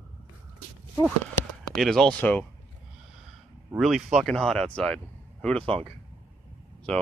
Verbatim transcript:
Whew. It is also really fucking hot outside. Who'd have thunk?